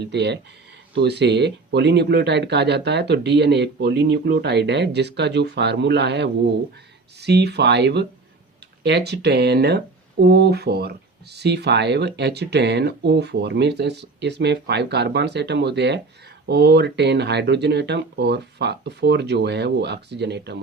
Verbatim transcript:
मिलते हैं तो इसे पॉलीन्यूक्लियोटाइड कहा जाता है। तो डीएनए एक पॉलीन्यूक्लियोटाइड है जिसका जो फार्मूला है वो सी five H ten O four सी five H ten O four means इसमें फाइव कार्बन्स एटम होते हैं और टेन हाइड्रोजन एटम और फोर जो है वो ऑक्सीजन एटम